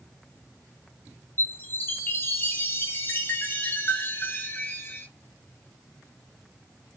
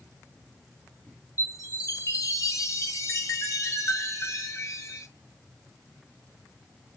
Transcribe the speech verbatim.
(no speech)